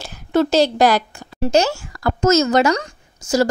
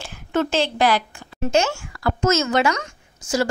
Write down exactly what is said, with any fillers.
To take back అంటే అప్పు ఇవ్వడం సులభం.